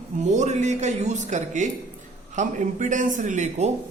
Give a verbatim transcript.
मोर relay का use करके हम इम्पीडेंस रिले को